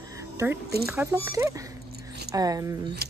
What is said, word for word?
Don't think I've locked it. Um,